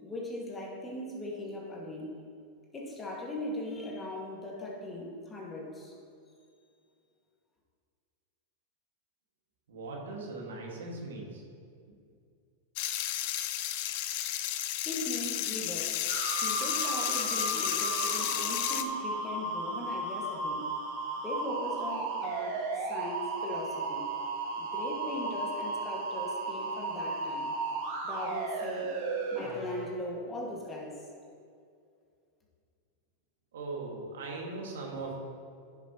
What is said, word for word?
which is like things waking up again. It started in Italy around the thirteen hundreds. What does Renaissance means? It means rebirth. People started reinterpreting ancient Greek and Roman ideas again. They focused on art, science, philosophy. Great painters and sculptors came from that time. Da Vinci, Michelangelo, all those guys. Oh, I know some of